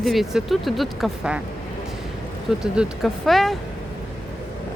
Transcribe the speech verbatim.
Дивіться, тут ідуть кафе. Тут ідуть кафе.